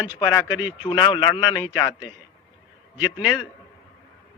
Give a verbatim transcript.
मंच पर आकर ये चुनाव लड़ना नहीं चाहते हैं। जितने